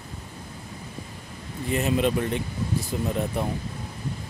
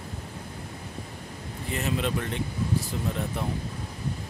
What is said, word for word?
ये है मेरा बिल्डिंग जिसमें मैं रहता हूँ।